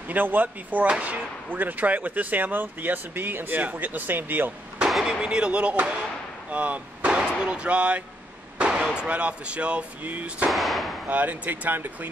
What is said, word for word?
You know what? Before I shoot, we're going to try it with this ammo, the S and B, and see yeah. if we're getting the same deal. Maybe we need a little oil. Um, it's a little dry. You know, it's right off the shelf, used. Uh, I didn't take time to clean